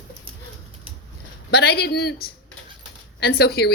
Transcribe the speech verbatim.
But I didn't. And so here we